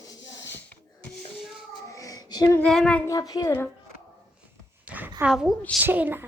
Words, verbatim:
Şimdi hemen yapıyorum. Ha bu şeyler.